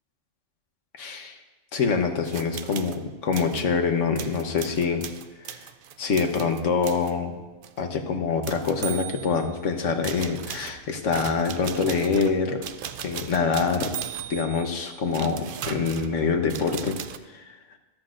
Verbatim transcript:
Sí, la natación es como, como chévere, no, no sé si, si de pronto haya como otra cosa en la que podamos pensar. Eh, está de pronto leer, eh, nadar, digamos, como en medio del deporte.